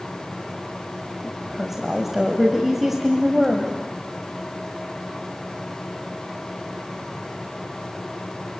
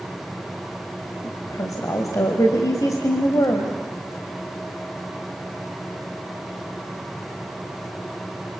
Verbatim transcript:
Because I always thought we're the easiest thing in the world.